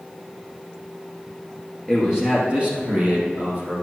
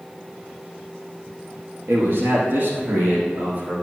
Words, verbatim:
It was at this period of her